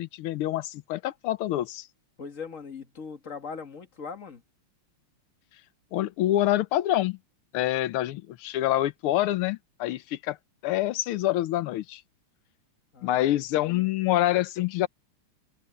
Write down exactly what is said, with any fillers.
a gente vendeu umas cinquenta flautas doce. Pois é, mano. E tu trabalha muito lá, mano? O, o horário padrão. É, da gente, chega lá oito horas, né? Aí fica até seis horas da noite. Ah, Mas é um horário assim que já